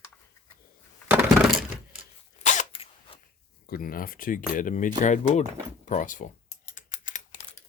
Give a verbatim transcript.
Good enough to get a mid-grade board price for.